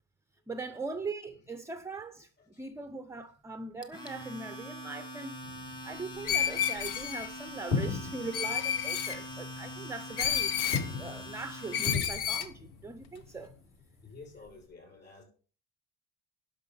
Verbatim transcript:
But then only Insta friends, people who have um, never met in my real life, then I do think that okay, I do have some leverage to reply them later. But I think that's a very uh, natural human psychology. Don't you think so? Yes, obviously. I mean, as